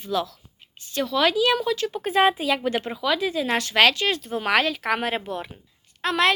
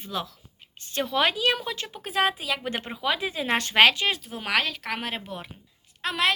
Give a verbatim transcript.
влог. Сьогодні я вам хочу показати, як буде проходити наш вечір з двома ляльками Reborn.